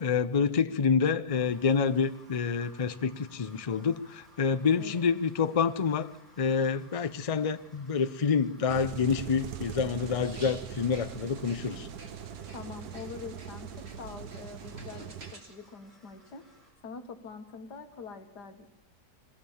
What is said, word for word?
Eee, böyle tek filmde, eee, genel bir, eee, perspektif çizmiş olduk. Eee, benim şimdi bir toplantım var. Eee, belki seninle böyle film, daha geniş bir bir zamanda daha güzel filmler hakkında da konuşuruz. Tamam, olur lütfen. Çok sağ ol e, bu güzel açıcı konuşma için. Sana toplantında kolaylıklar dilerim.